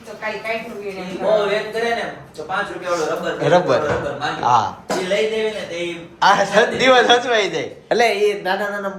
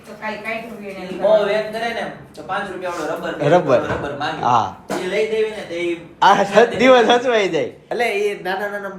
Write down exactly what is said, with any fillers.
તો કાઈ કાઈ રૂપિયા બહુ વેત કરે ને તો પાંચ રૂપિયા વાળો રબર રબર રબર માંગે હા એ લઈ દેવી ને તે આ દિવસ હસવાઈ જાય એટલે એ નાના નાના